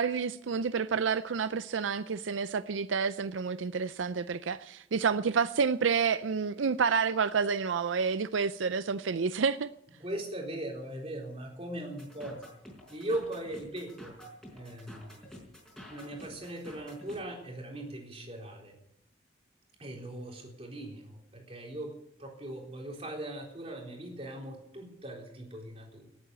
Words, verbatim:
gli spunti per parlare con una persona, anche se ne sa più di te, è sempre molto interessante perché, diciamo, ti fa sempre, mhmm, imparare qualcosa di nuovo e di questo ne son felice. Questo è vero, è vero, ma come ogni cosa. Io poi ripeto, ehm, la mia passione per la natura è veramente viscerale e lo sottolineo perché io proprio voglio fare della natura la mia vita e amo tutta il tipo di natura.